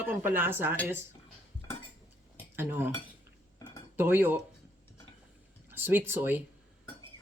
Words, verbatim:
pampalasa is ano, toyo, sweet soy,